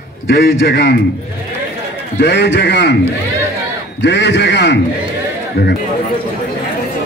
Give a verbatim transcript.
Jai Jagan Jai Jagan Jai Jagan Jagan